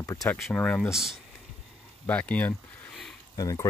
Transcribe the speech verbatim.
protection around this back end. And of course